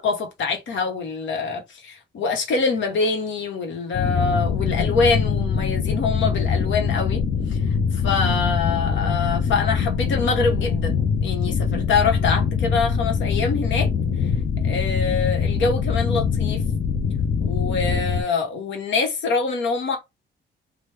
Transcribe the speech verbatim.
الثقافة بتاعتها وال واشكال المباني وال... والالوان، ومميزين هم بالالوان قوي. ف... فانا حبيت المغرب جدا، يعني سافرتها، رحت قعدت كده خمس ايام هناك. آه، الجو كمان لطيف و... والناس رغم ان هم